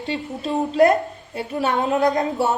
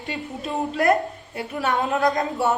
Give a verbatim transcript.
একটু ফুটে উঠলে একটু নামানোর আগে আমি